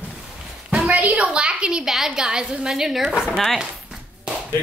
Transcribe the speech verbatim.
I'm ready to whack any bad guys with my new Nerf. Nice.